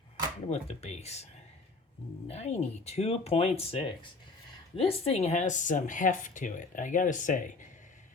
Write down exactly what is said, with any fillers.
with the base. ninety-two point six. This thing has some heft to it, I gotta say.